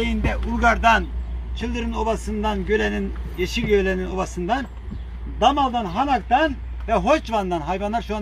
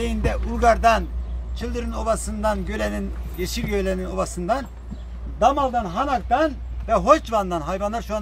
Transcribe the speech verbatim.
Ulgar'dan, Çıldırın Ovası'ndan, Göle'nin, Yeşil Göle'nin Ovası'ndan, Damal'dan, Hanak'tan ve Hoçvan'dan hayvanlar şu an